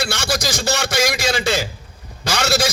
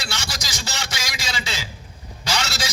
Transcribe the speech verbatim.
నాకు వచ్చే శుభవార్త ఏమిటి అనంటే భారతదేశ